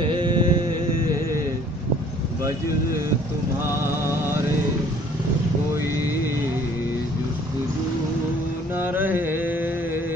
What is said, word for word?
वज्र तुम्हारे कोई जुस्तजू न रहे।